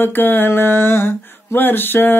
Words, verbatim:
ಕಾಲ ವರ್ಷ